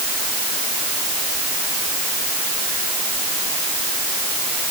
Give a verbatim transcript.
(no speech)